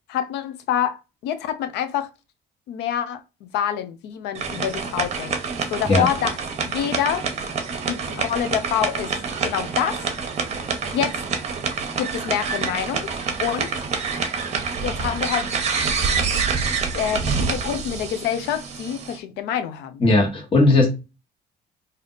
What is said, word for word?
hat man zwar jetzt hat man einfach mehr Wahlen, wie man über die Frau denkt. So davor ja. dachte jeder, die Rolle der Frau ist genau das. Jetzt gibt es mehrere Meinungen und jetzt haben wir halt äh, verschiedene Gruppen in der Gesellschaft, die verschiedene Meinungen haben. Ja, und das